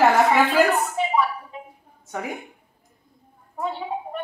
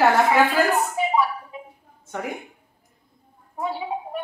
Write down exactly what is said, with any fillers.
Color preference. Sorry.